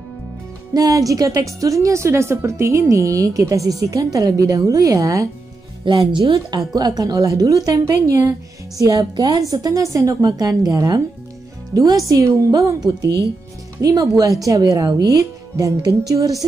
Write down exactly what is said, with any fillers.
Nah, jika teksturnya sudah seperti ini, kita sisihkan terlebih dahulu ya. Lanjut, aku akan olah dulu tempenya. Siapkan setengah sendok makan garam, dua siung bawang putih, lima buah cabai rawit, dan kencur